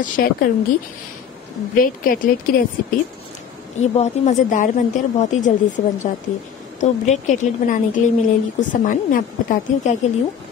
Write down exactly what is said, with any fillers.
Share करूंगी bread cutlet की recipe. ये बहुत ही मज़ेदार बनते हैं और बहुत ही जल्दी से बन जाती है। तो ब्रेड कटलेट बनाने के लिए मैं ले ली कुछ सामान, मैं आपको बताती हूँ क्या क्या ली हूँ।